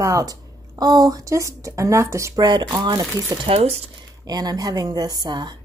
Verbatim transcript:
about, oh, just enough to spread on a piece of toast. And I'm having this uh,